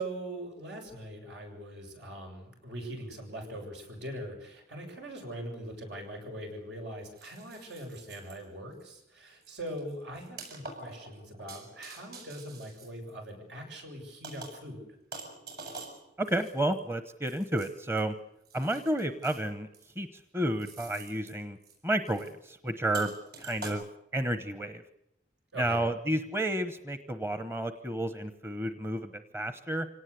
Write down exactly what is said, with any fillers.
So last night I was um, reheating some leftovers for dinner, and I kind of just randomly looked at my microwave and realized I don't actually understand how it works. So I have some questions about how does a microwave oven actually heat up food? Okay, well, let's get into it. So, a microwave oven heats food by using microwaves, which are kind of energy wave. Okay. Now, these waves make the water molecules in food move a bit faster,